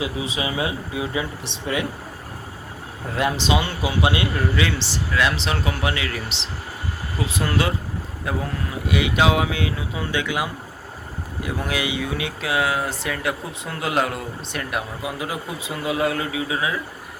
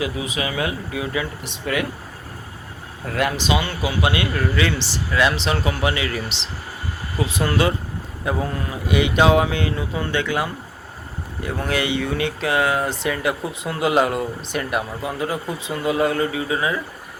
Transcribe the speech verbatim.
দুশো M L deodorant spray র্যামসন কোম্পানির rims র্যামসন কোম্পানির রিমস খুব সুন্দর এবং এইটাও আমি নতুন দেখলাম এবং এই ইউনিক সেন্টটা খুব সুন্দর লাগলো সেন্টটা আমার গন্ধটা খুব সুন্দর লাগলো ডিওড্রেন্টের